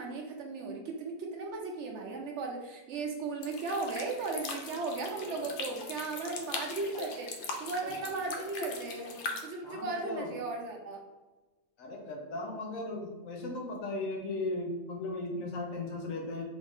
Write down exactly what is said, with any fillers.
कहानी खत्म नहीं हो रही। कितने कितने मजे किए भाई हमने कॉलेज, ये स्कूल में क्या हो गया, कॉलेज में क्या हो गया हम लोगों को, क्या हमारे बात ही नहीं करते, पूरा दिन बात ही नहीं करते, मुझे कॉल करना चाहिए और ज्यादा। अरे करता हूँ, मगर वैसे तो पता ही है कि मतलब इतने सारे टेंशन रहते हैं।